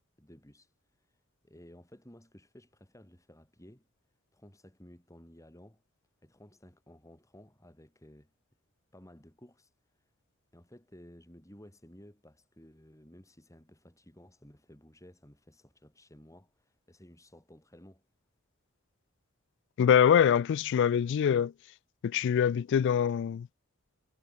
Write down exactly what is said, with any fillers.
de bus. Et en fait, moi, ce que je fais, je préfère le faire à pied, trente-cinq minutes en y allant et trente-cinq en rentrant avec euh, pas mal de courses. Et en fait, euh, je me dis, ouais, c'est mieux parce que euh, même si c'est un peu fatigant, ça me fait bouger, ça me fait sortir de chez moi. Et c'est une sorte d'entraînement. Ben ouais, en plus, tu m'avais dit euh, que tu habitais dans,